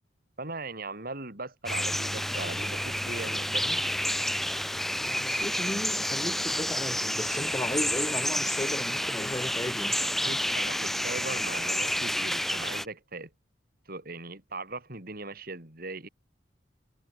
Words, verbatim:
فانا يعني عمال بسأل على دي بسأل على دي مفيش ايه يعني فاهم. ماشي دي خليك تدافع عنها، بس انت لو عايز اي معلومه عن السايبر انا ممكن اقولها لك عادي يعني. السايبر موضوع كبير، انا عايزك ت... ت- يعني تعرفني الدنيا ماشية ازاي.